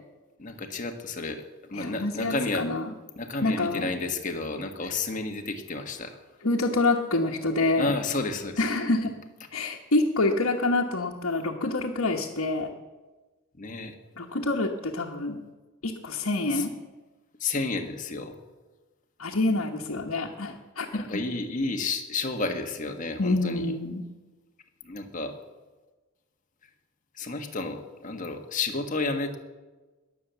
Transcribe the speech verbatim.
なんかちらっとそれ、まあ、な中身は中身は見てないんですけど、なんかおすすめに出てきてました。フードトラックの人で、ああ、そうですそうです。いっこいくらかなと思ったらろくドルくらいして、ね、ろくドルって多分いっこせんえんせんえんですよ。ありえないですよね。なんかいいいい商売ですよね、本当に。なんかその人のなんだろう、仕事を辞め